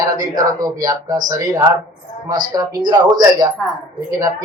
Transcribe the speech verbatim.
दिन करो तो भी आपका शरीर हार्ट मांस का पिंजरा हो जाएगा, लेकिन आपकी